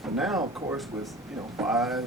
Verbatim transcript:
But now, of course, with, you know, five